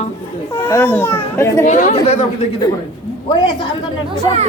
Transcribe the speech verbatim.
ওই